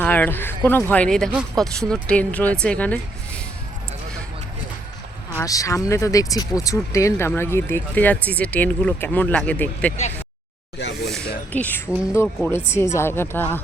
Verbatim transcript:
আর কোনো ভয় নেই, দেখো কত সুন্দর টেন্ট রয়েছে এখানে। আর সামনে তো দেখছি প্রচুর টেন্ট, আমরা গিয়ে দেখতে যাচ্ছি যে টেন্টগুলো কেমন লাগে দেখতে। কি সুন্দর করেছে জায়গাটা।